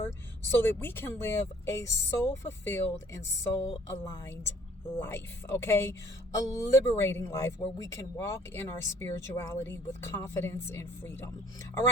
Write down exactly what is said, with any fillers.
so that we can live a soul-fulfilled and soul-aligned life, okay? A liberating life where we can walk in our spirituality with confidence and freedom. All right.